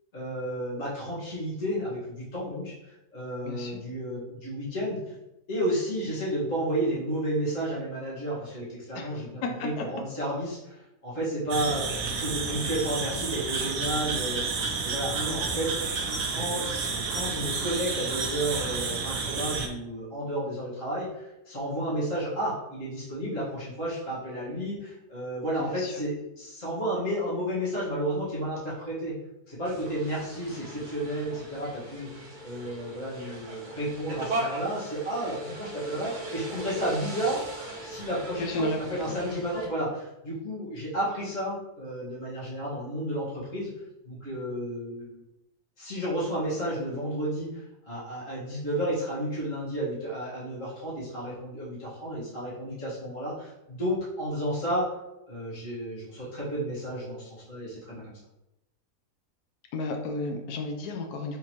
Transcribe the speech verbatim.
heu, ma tranquillité avec du temps donc, Bien heu, sûr. du, heu, du week-end et aussi j'essaie de pas envoyer les mauvais messages à mes managers parce qu'avec l'expérience, j'ai bien compris pour rendre service, en fait, c'est pas, heu, quelque chose de ponctuel. «Oh merci, tu as été génial, heu» et voilà. Non, non, en fait, quand c quand je me connecte à des heures, heu, improbables ou, heu, en dehors des heures de travail, ça envoie un message: «Ah, il est disponible, la prochaine fois je ferai appel à lui». Heu, voilà, en Bien fait, sûr. c'est ça envoie un mé un mauvais message malheureusement qui est mal interprété. C'est pas le côté: «Merci, c'est exceptionnel et cetera, tu as pu, heu, voilà nous Et répondre à ce toi moment-là». C'est: «Ah, très bien, je t'appellerai» et je trouverais ça bizarre si la que prochaine tu ne fois tu m'appelles répondes un pas. samedi matin, voilà. Du coup, j'ai appris ça, heu, de manière générale dans le monde de l'entreprise. Donc, heu, si je reçois un message le vendredi à à à dix-neuf heures, il sera lu que le lundi à huit heures à à neuf heures trente et il sera répondu à huit heures trente et il sera répondu qu'à ce moment-là. Donc en faisant ça, heu, j'ai je reçois très peu de messages dans ce sens-là et c'est très bien comme ça. Bah, heu, j'ai envie de dire encore une